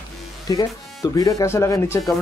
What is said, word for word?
ठीक है, तो वीडियो कैसा लगा नीचे कमेंट